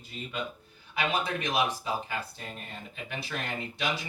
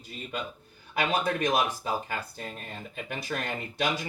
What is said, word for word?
G, but I want there to be a lot of spell casting and adventuring. I need dungeon